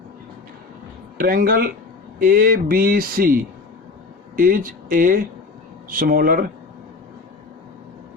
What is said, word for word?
Triangle A B C is a smaller